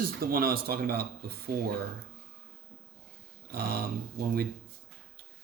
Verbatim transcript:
This is the one I was talking about before, um, when we